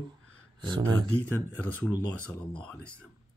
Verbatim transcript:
سنة ديتا رسول الله صلى الله عليه وسلم.